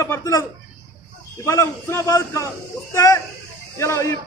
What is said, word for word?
పడుతున్నారు. ఇవాళ హుస్నాబాద్ వస్తే ఇలా ఈ